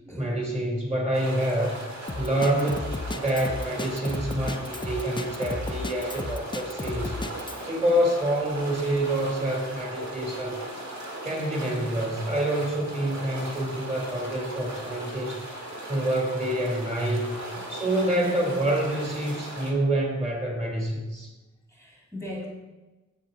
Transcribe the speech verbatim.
medicines, but I have learned that medicines must be taken exactly as the doctor says because wrong dosage or self-medication can be dangerous. I also feel thankful to the thousands of scientists who work day and night so that the world receives new and better medicines. Very